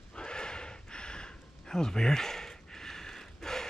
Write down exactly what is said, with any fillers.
That was weird.